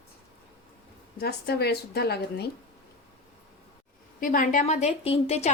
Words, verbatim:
जास्त वेळ सुद्धा लागत नाही. मी भांड्यामध्ये तीन ते चार